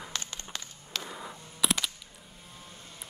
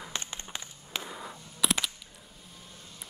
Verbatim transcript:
(no speech)